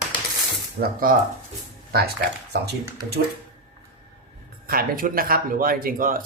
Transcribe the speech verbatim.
แล้วก็ไต่สแตรปสองชิ้นเป็นชุดขายเป็นชุดนะครับหรือว่าจริงๆก็